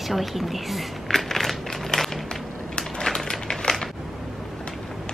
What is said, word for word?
商品です。